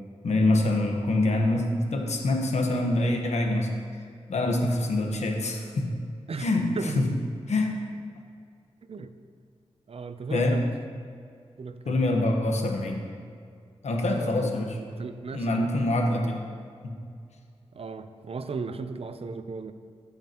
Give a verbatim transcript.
منين مثلا تكون جعان مثلا تبدأ سناكس مثلا بأي حاجة مثلا. لا أنا بسناكس في سندوتشات. اه انت طولك كام اصلا؟ فاهم. طولك كل كام؟ مية وأربعة وسبعين. أنا طلعت خلاص يا باشا. عشان أنا نفس عديت ال... المعادلة كده. اه هو اصلا عشان تطلع اصلا لازم يكون وزنك